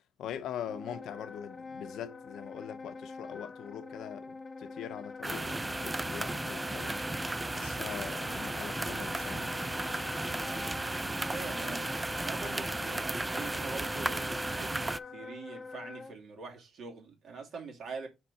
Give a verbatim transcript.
وهيبقى ممتع برضو جدا، بالذات زي ما اقول لك وقت شروق او وقت غروب كده، تطير على طريق بيبقى تحسها على قمة الجمال. ايوه انا انا برضو بيخلص برضو تفكيري ينفعني في المروح الشغل. انا اصلا مش عارف